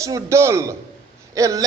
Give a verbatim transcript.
sous dol et